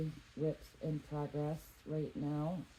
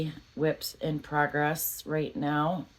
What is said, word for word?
whips in progress right now.